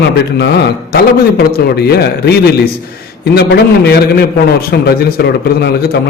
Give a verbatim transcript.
அப்படின்னா தளபதி படத்தோடைய re release. இந்த படம் நம்ம ஏற்கனவே போன வருஷம் ரஜினி சாரோட பிறந்தநாளுக்கு தமிழ்